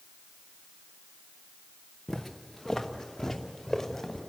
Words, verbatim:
(no speech)